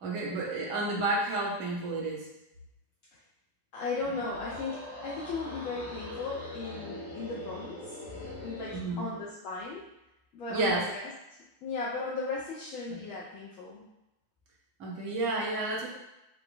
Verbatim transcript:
Okay, but on the back, how painful it is. I don't know. I think I think it would be very painful in in the bones, in, like on the spine, but on the Yes. rest, yeah, but on the rest it shouldn't be that painful. Okay. Yeah. Yeah. That's